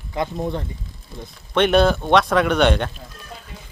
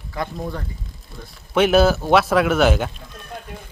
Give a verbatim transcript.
कातमऊ झाली. पहिलं वासराकडे जाऊया का?